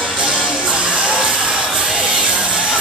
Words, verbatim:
(no speech)